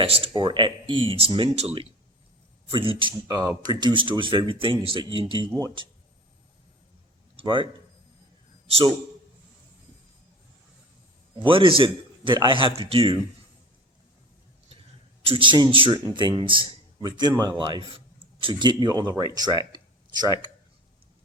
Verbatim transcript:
rest or at ease mentally for you to uh, produce those very things that you indeed want. Right? So, what is it that I have to do to change certain things within my life to get me on the right track, track